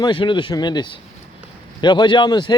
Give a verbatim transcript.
Ama şunu düşünmeliyiz. Yapacağımız her